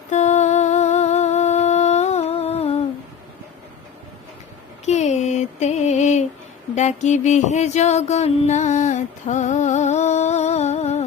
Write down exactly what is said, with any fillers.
তো কেতে ডাকিবি হে জগন্নাথ।